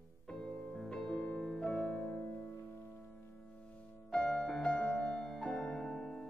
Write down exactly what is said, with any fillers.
(no speech)